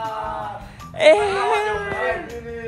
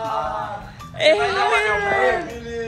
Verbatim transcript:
Eh.